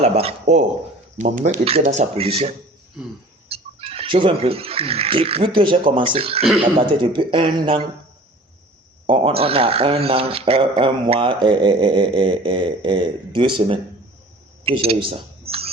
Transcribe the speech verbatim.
là-bas. Or, ma main était dans sa position. Mm. Je veux un peu. Mm. Depuis que j'ai commencé à battre, depuis un an, on, on a un an, un, un mois et, et, et, et, et, et deux semaines que j'ai eu ça.